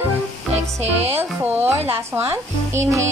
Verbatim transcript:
Exhale. Four. Last one. Inhale.